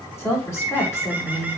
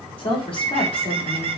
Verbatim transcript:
Self-respect, Symphony.